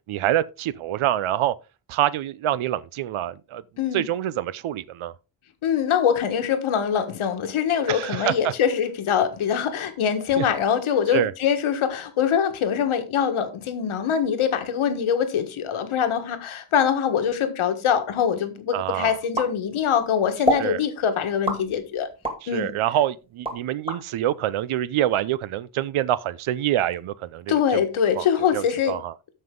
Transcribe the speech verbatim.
你还在气头上，然后他就让你冷静了，呃，最嗯。终是怎么处理的呢？嗯，那我肯定是不能冷静的。其实那个时候可能也确实比较比较年轻吧，然后就我就直是。接就是说，我就说：“那凭什么要冷静呢？那你得把这个问题给我解决了，不然的话不然的话我就睡不着觉，然后我就不不开啊。心，就是你一定要跟我现在就是。立刻把这个问题解决。”是，嗯。然后你你们因此有可能就是夜晚有可能争辩到很深夜啊，有没有可能这个这种对对，情况？最有这种后其实情况哈？